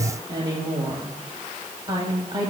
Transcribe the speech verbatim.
anymore. I, I